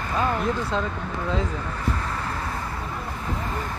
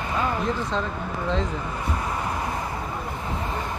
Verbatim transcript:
ये तो सारा कंप्यूटराइज है ना।